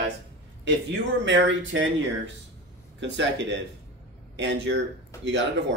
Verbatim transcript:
If you were married ten years consecutive and you're you got a divorce